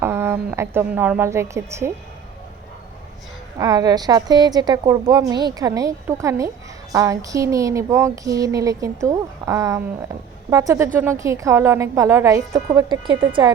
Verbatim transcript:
একদম নর্মাল রেখেছি। আর সাথে যেটা করব আমি এখানে একটুখানি ঘি নিয়ে নিব। ঘি নিলে কিন্তু বাচ্চাদের জন্য ঘি খাওয়ালে অনেক ভালো। রাইস তো খুব একটা খেতে চায়